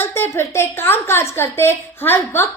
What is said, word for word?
चलते फिरते काम काज करते हर वक्त